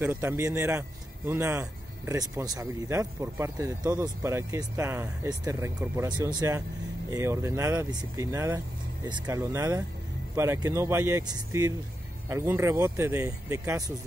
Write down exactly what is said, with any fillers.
pero también era una responsabilidad por parte de todos para que esta, esta reincorporación sea eh, ordenada, disciplinada, escalonada, para que no vaya a existir algún rebote de, de casos.